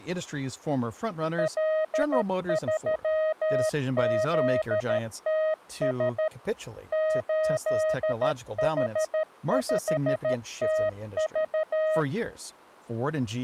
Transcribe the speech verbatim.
industry's former frontrunners, General Motors and Ford. The decision by these automaker giants to capitulate to Tesla's technological dominance marks a significant shift in the industry. For years, Ford and G